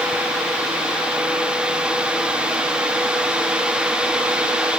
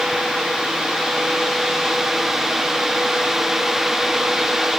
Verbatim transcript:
(no speech)